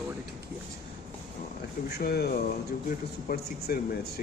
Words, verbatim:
ঠিকই আছে। একটা বিষয়, যেহেতু একটা সুপার সিক্সের ম্যাচ,